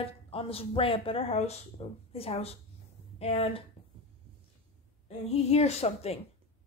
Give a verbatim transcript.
on this ramp at our house, his house, and and he hears something.